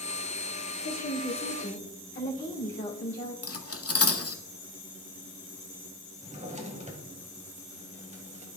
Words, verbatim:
His room proceeded, and the pain he felt from jealousy.